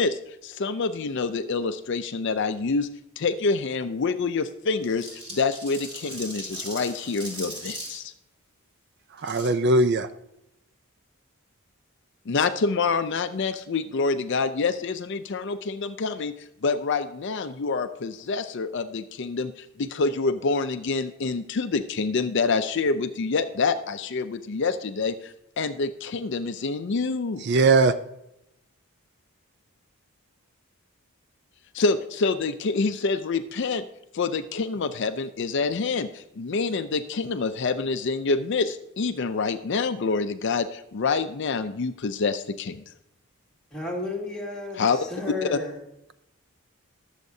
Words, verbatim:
Some of you know the illustration that I use. Take your hand, wiggle your fingers. That's where the kingdom is. It's right here in your midst. Hallelujah. Not tomorrow, not next week, glory to God. Yes, there's an eternal kingdom coming, but right now you are a possessor of the kingdom because you were born again into the kingdom that I shared with you yet that I shared with you yesterday, and the kingdom is in you. Yeah. So, so the he says, repent, for the kingdom of heaven is at hand, meaning the kingdom of heaven is in your midst. Even right now, glory to God, right now you possess the kingdom. Hallelujah. Hallelujah. Sir.